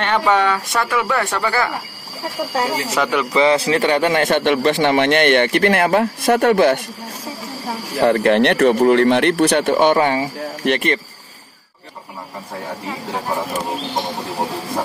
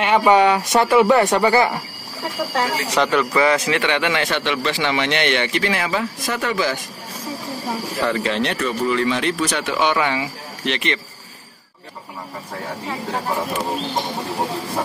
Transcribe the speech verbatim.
Apa? Shuttle bus apa kak? Shuttle bus. Ini ternyata naik shuttle bus namanya ya. Kipi naik apa? Shuttle bus. Harganya dua puluh lima ribu satu orang. Ya Kip. Perkenalkan saya Adi, driver atau pengemudi mobil